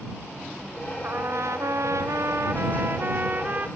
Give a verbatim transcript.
(no speech)